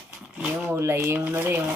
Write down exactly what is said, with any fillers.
ఏమో ఏమున్నదో ఏమో.